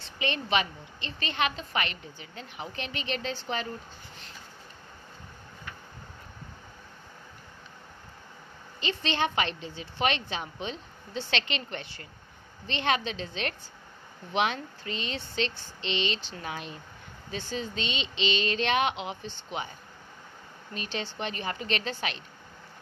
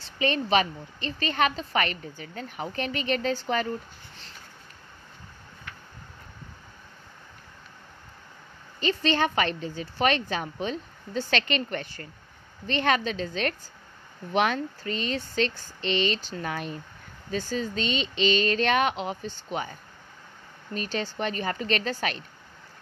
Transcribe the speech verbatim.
explain one more. If we have the five digit, then how can we get the square root? If we have five digit, for example, the second question, we have the digits one, three, six, eight, nine. This is the area of a square. Meter square, you have to get the side.